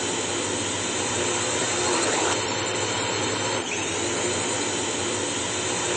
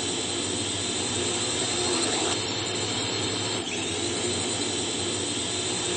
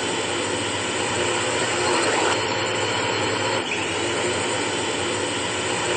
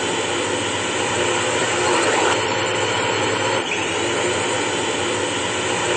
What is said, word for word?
(no speech)